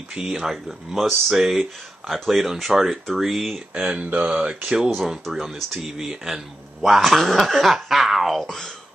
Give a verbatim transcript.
and I must say I played Uncharted three and uh, Killzone three on this T V, and wow.